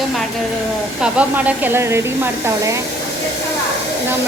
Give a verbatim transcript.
ಮಾಡಿ ಕಬಾಬ್ ಮಾಡೋಕ್ಕೆಲ್ಲ ರೆಡಿ ಮಾಡ್ತಾವಳೆ ನಮ್ಮ